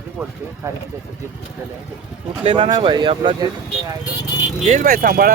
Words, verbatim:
बोलते कारण त्याचं जे तुटलेलं आहे तुटलेला नाही भाई आपला येईल भाई सांभाळा